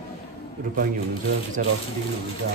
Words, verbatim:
रूपाङ्गी हुनुहुन्छ, बिचरा अस्ट्रेलियन हुनुहुन्छ।